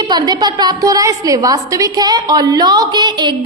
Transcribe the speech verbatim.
पर्दे पर प्राप्त हो रहा है इसलिए वास्तविक है और लौ के एक